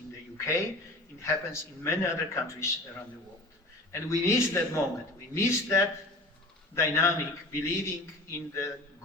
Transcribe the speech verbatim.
in the U K, it happens in many other countries around the world. And we miss that moment. We miss that dynamic, believing in the